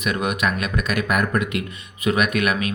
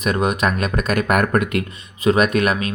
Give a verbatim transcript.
सर्व चांगल्या प्रकारे पार पडतील. सुरुवातीला मी